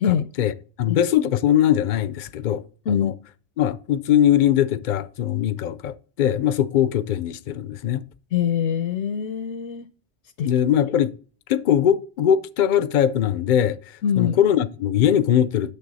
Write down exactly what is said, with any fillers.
があって、あの別荘とかそんなんじゃないんですけど、あの、まあ、普通に売りに出てたその民家を買って、まあ、そこを拠点にしてるんですね。へえ、素敵。で、まあ、やっぱり結構動動きたがるタイプなんで、そのコロナでも家にこもってる